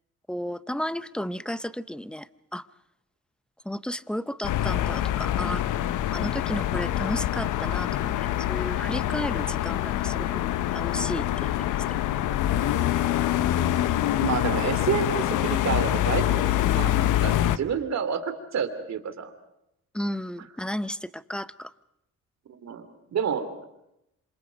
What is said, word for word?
こう、たまにふと見返した時にね、あ、この年こういうことあったんだとか、ああの時のこれ楽しかったなとかね、そういう振り返る時間がね、すごく楽しいって言ってましたよ。まあでも エスエヌエス を振り返るのは大事。自分が分かっちゃうっていうかさ。うん。あ、何してたかとか。うん、でも、